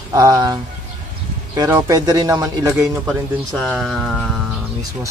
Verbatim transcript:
Uh, pero pwede rin naman ilagay nyo pa rin dun sa mismo